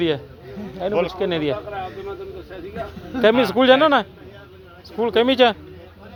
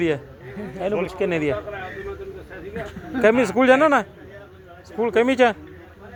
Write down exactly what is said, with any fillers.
ਇਹਨੂੰ ਪੁੱਛ ਕਿੰਨੇ ਦੀ ਹੈ? ਕਿੰਨੀ ਸਕੂਲ ਜਾਣਾ ਨਾ ਸਕੂਲ ਕਿੰਨੀ ਚ